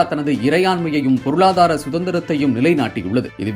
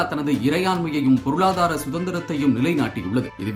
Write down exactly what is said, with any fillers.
தனது இறையாண்மையையும் பொருளாதார சுதந்திரத்தையும் நிலைநாட்டியுள்ளது.